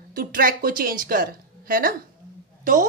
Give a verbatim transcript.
तू ट्रैक को चेंज कर, है ना। तो